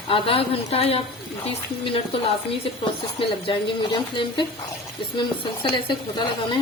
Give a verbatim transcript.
आधा घंटा या बीस मिनट तो लाजमी से प्रोसेस में लग जाएंगे मीडियम फ्लेम पे। इसमें मुसलसल ऐसे घोटा लगाना है।